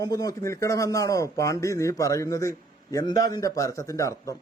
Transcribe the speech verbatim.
നോമ്പ് നോക്കി നിൽക്കണമെന്നാണോ പാണ്ഡി നീ പറയുന്നത്? എന്താ നിന്റെ പരസ്യത്തിന്റെ അർത്ഥം?